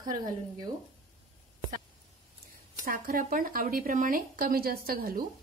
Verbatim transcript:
साखर घालून घेऊ। साखर आपण आवडीप्रमाणे कमी जास्त घालू।